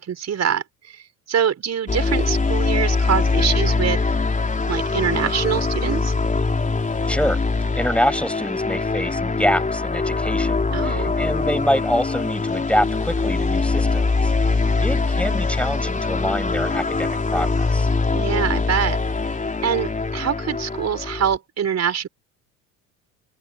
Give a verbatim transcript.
can see that. So, do different school years cause issues with like international students? Sure, international students may face gaps in education, Oh, and they might also need to adapt quickly to new systems. It can be challenging to align their academic progress. yeah, I bet. And how could schools help international